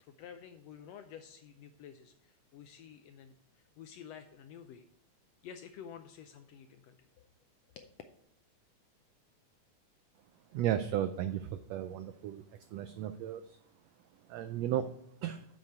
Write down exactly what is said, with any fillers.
Through traveling, we do not just see new places. We see in a, we see life in a new way. Yes, if you want to say something, you can continue. Yeah, sure. Thank you for the wonderful explanation of yours. And you know,